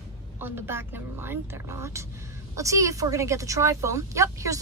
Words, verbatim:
on the back. Never mind, they're not. Let's see if we're gonna get the tri-foam. Yep, here's the